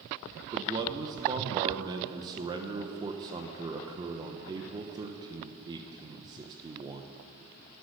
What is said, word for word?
The bloodless bombardment and surrender of Fort Sumter occurred on April thirteenth, eighteen sixty-one.